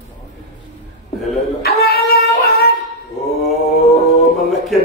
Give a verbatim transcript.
Oh, man,